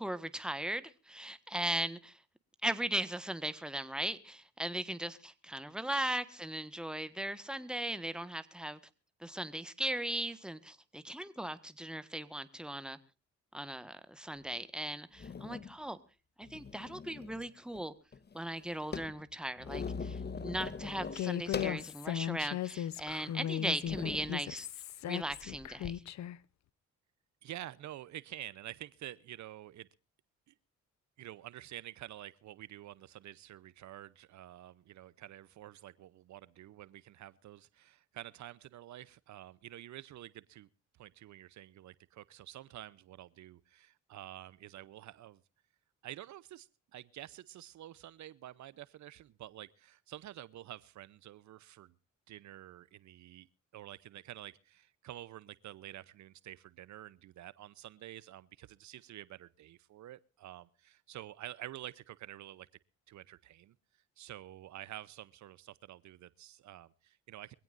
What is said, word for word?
who are retired and every day is a Sunday for them, right? And they can just kind of relax and enjoy their Sunday, and they don't have to have the Sunday scaries, and they can go out to dinner if they want to on a on a Sunday. And I'm like, oh, I think that'll be really cool when I get older and retire. Like, not to have the Sunday Gabriel scaries and rush around, Sanchez is and any day crazy, can but be a he's a nice, sexy relaxing day. creature. Yeah, no, it can, and I think that you know it. You know, understanding kind of like what we do on the Sundays to recharge. Um, you know, it kind of informs like what we'll want to do when we can have those kind of times in our life. Um, you know, you raised a really good to point too when you're saying you like to cook. So sometimes what I'll do um, is I will have. I don't know if this. I guess it's a slow Sunday by my definition, but like sometimes I will have friends over for dinner in the or like in the kind of like come over in like the late afternoon, stay for dinner, and do that on Sundays um, because it just seems to be a better day for it. Um, so I, I really like to cook and I really like to, to entertain. So I have some sort of stuff that I'll do that's um, you know I can